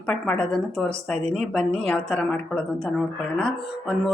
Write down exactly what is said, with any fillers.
ಪಟ್ ಮಾಡೋದನ್ನು ತೋರಿಸ್ತಾ ಇದ್ದೀನಿ. ಬನ್ನಿ ಯಾವ ಥರ ಮಾಡ್ಕೊಳ್ಳೋದು ಅಂತ ನೋಡ್ಕೊಳ್ಳೋಣ. ಒಂದು